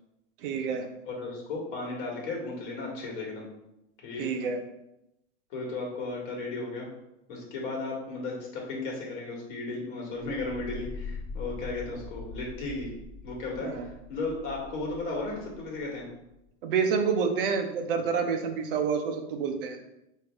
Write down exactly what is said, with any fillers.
ठीक है। और उसको पानी डाल के गूंथ लेना अच्छे से एकदम। ठीक। ठीक है। तो ये तो आपको आटा रेडी हो गया। उसके बाद आप मतलब स्टफिंग कैसे करेंगे उसकी, इडली सॉरी मैं कह रहा हूँ इडली, वो क्या कहते हैं उसको, लिट्टी की। वो क्या होता है, हाँ, मतलब आपको वो तो पता होगा ना, सत्तू किसे कहते हैं। बेसन को बोलते हैं, दरदरा बेसन पिसा हुआ उसको सत्तू बोलते हैं।